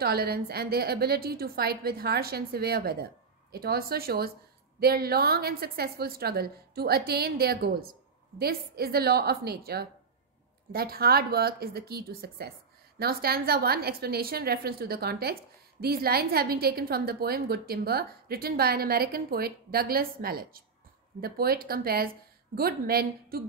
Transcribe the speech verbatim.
tolerance and their ability to fight with harsh and severe weather. It also shows their long and successful struggle to attain their goals. This is the law of nature, that hard work is the key to success. Now stanza one, explanation, reference to the context. These lines have been taken from the poem Good Timber, written by an American poet, Douglas Malloch. The poet compares good men to